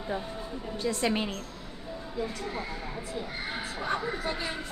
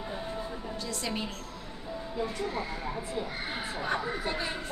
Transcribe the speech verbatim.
这是 mini。有这么而且地球